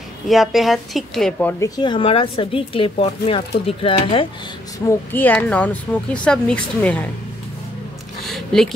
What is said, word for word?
यहाँ पे है थिक क्ले पॉट। देखिए हमारा सभी क्ले पॉट में आपको दिख रहा है स्मोकी एंड नॉन स्मोकी सब मिक्स्ड में है, लेकिन